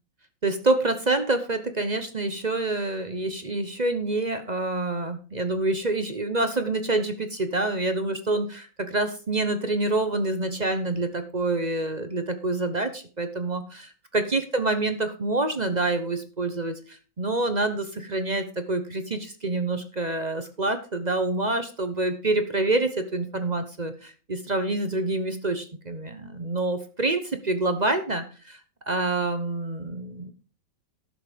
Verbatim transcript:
То есть сто процентов это, конечно, еще, э, ещ еще не, а, я думаю, еще ещ ну, особенно ChatGPT, да. Я думаю, что он как раз не натренирован изначально для такой, э, для такой задачи, поэтому в каких-то моментах можно, да, его использовать, но надо сохранять такой критический немножко склад, да, ума, чтобы перепроверить эту информацию и сравнить с другими источниками. Но, в принципе, глобально, ам